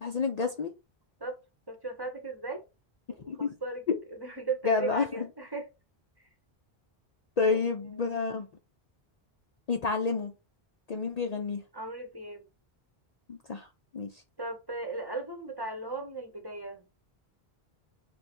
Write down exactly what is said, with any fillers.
حسين الجسمي. شفت شفت بساعدك ازاي؟ خسرك ده جدع. تدريب. طيب آه، يتعلموا كان مين بيغنيها؟ عمرو دياب. صح ماشي. طب الألبوم بتاع اللي هو من البداية